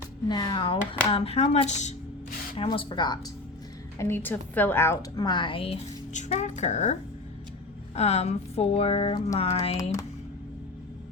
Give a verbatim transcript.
Now, um, how much, I almost forgot. I need to fill out my tracker um, for my